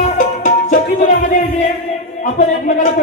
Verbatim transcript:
शक्यतो यामध्ये आपण एकमेकाला